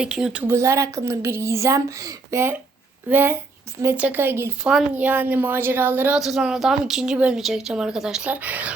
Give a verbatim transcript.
YouTuber'lar hakkında bir gizem ve ve Mete Kaygil fan yani maceraları atılan adam ikinci bölümü çekeceğim arkadaşlar.